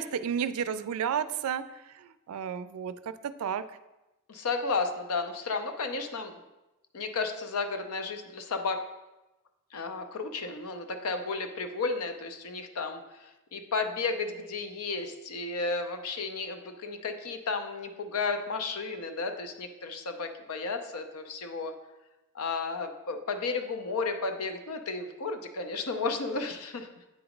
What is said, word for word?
Им негде разгуляться. А, вот как-то так. Согласна, да. Но всё равно, конечно, мне кажется, загородная жизнь для собак, а, круче, но она такая более привольная. То есть у них там и побегать где есть, и, э, вообще ни пык никакие там не пугают машины, да. То есть некоторые ж собаки боятся этого всего. А, по по берегу моря побегать, ну, это и в городе, конечно, можно.